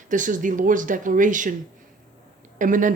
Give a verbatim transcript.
This is the Lord's declaration. Imminent